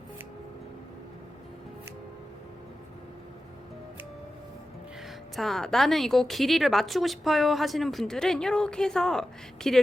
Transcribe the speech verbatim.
자, 나는 이거 길이를 맞추고 싶어요 하시는 분들은 이렇게 해서 길이를